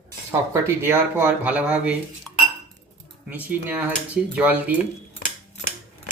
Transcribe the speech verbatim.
সবকটি দেওয়ার পর ভালোভাবে মিশিয়ে নেওয়া হচ্ছে জল দিয়ে।